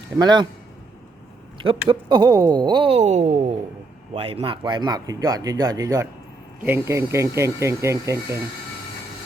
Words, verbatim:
เห็นมาแล้วปึ๊บปึ๊บโอ้โหไวมากไวมากสุดยอดสุดยอดสุดยอดเก่งเก่งเก่งเก่งเก่งเก่งเก่งเก่ง